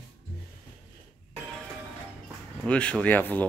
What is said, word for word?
Вышел я в лоб.